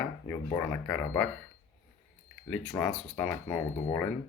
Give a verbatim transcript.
и отбора на Карабах. Лично аз останах много доволен.